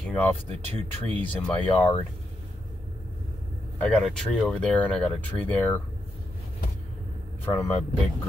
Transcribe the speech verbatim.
off the two trees in my yard. I got a tree over there and I got a tree there in front of my big